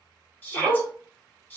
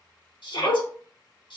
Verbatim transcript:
Shit!